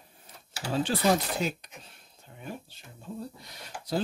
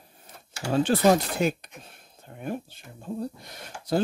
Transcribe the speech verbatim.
So I just want to take, sorry, I'll show a little bit. So